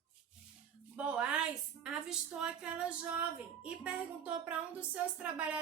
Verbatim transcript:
Boaz avistou aquela jovem e perguntou para um dos seus trabalhadores